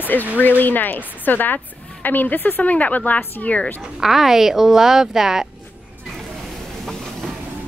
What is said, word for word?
This is really nice. So that's, I mean, this is something that would last years. I love that.